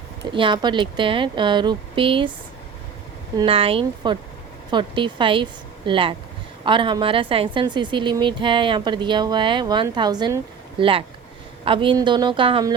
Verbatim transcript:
तो यहाँ पर लिखते हैं rupees nine forty five lakh, और हमारा सैंक्शन सीसी लिमिट है यहाँ पर दिया हुआ है वन थाउजेंड लाख। अब इन दोनों का हम लोग